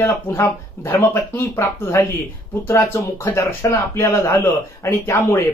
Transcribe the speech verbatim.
पुन्हा धर्मपत्नी प्राप्त झाली, पुत्राचं मुखदर्शन आपल्याला झालं आणि त्यामुळे